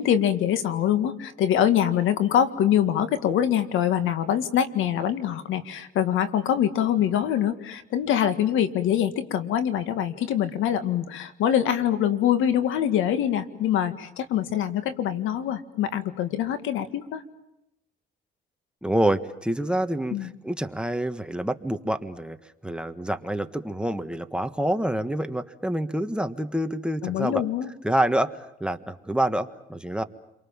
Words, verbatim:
Tim đen dễ sợ luôn á, tại vì ở nhà mình nó cũng có, kiểu như, mở cái tủ đó nha, trời ơi, bàn nào là bánh snack nè, là bánh ngọt nè, rồi còn hả còn có mì tôm, mì gói đồ nữa. Tính ra là cái việc mà dễ dàng tiếp cận quá như vậy đó bạn, khiến cho mình cảm thấy là, ừm, mỗi lần ăn là một lần vui bởi vì nó quá là dễ đi nè. Nhưng mà chắc là mình sẽ làm theo cách của bạn nói quá, nhưng mà ăn từ từ cho nó hết cái đã trước á. Đúng rồi, thì thực ra thì Ừm. cũng chẳng ai phải là bắt buộc bạn phải phải là giảm ngay lập tức một đúng không? Bởi vì là quá khó mà làm như vậy mà, nên mình cứ giảm từ từ, từ từ chẳng Đồng ý sao cả. luôn á. Thứ hai nữa là à, thứ ba nữa đó chính là